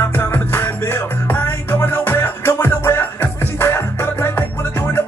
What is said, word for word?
I'm telling the treadmill. I ain't going nowhere, going nowhere. That's what she there. Got a great make when I do it.